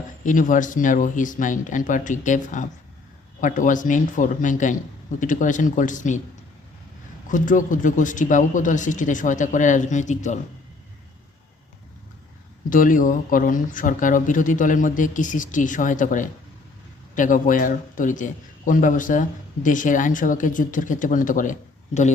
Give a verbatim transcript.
universe narrow his mind, and poetry gave up what was meant for mankind. উক্তিটি করেছেন Goldsmith. ক্ষুদ্র ক্ষুদ্র গোষ্ঠী বা উপদল সৃষ্টিতে সহায়তা করে রাজনৈতিক দল। দলীয়করণ সরকার ও বিরোধী দলের মধ্যে কি সৃষ্টি সহায়তা করে? ট্যাগ অফ ওয়ার তৈরিতে। কোন ব্যবস্থা দেশের আইনসভাকে যুদ্ধের ক্ষেত্রে পরিণত করে? দলীয়